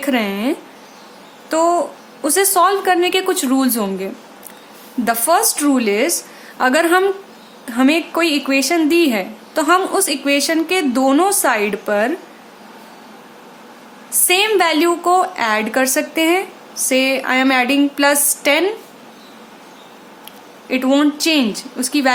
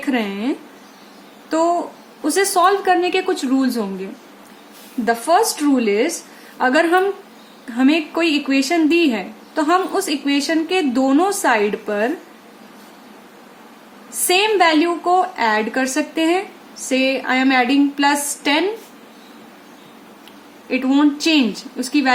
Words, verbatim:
देख रहे हैं तो उसे सॉल्व करने के कुछ रूल्स होंगे। द फर्स्ट रूल इज, अगर हम हमें कोई इक्वेशन दी है तो हम उस इक्वेशन के दोनों साइड पर सेम वैल्यू को ऐड कर सकते हैं। से I am adding plus ten, it won't change, उसकी